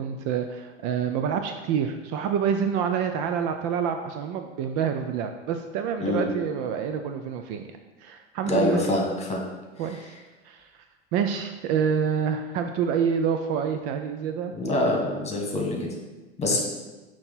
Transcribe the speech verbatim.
كنت آه، ما بلعبش كتير، صحابي بقى يزنوا عليا تعالى العب تعالى العب عشان هم بينبهروا في اللعب، بس تمام امم. دلوقتي بقينا كله فين وفين يعني. الحمد ايوه لله. فاهمك فاهم. كويس. ماشي. أه حابب تقول اي اضافه اي تعليق زياده؟ لا زي الفل كده بس. بس